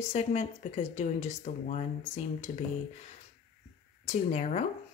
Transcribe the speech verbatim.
segments because doing just the one seemed to be too narrow.